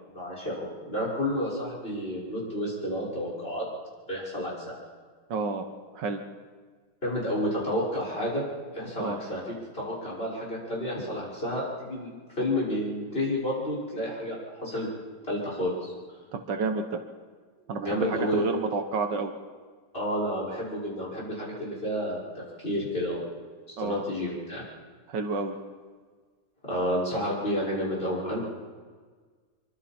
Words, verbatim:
بعشقه ده كله يا صاحبي، بلوت تويست بقى وتوقعات بيحصل عكسها. اه، حلو. جامد أوي، تتوقع حاجة يحصل اه. عكسها، تيجي تتوقع بقى الحاجة التانية يحصل عكسها، تيجي الفيلم بينتهي برضو تلاقي حاجة حصلت تالتة خالص. طب ده جامد ده. انا بحب جامد الحاجات الغير أوي. متوقعة دي قوي. اه انا بحبه جدا، بحب الحاجات اللي فيها تفكير كده اه، واستراتيجي وبتاع. حلو قوي. آه انصحك بيه يعني، جامد أوي.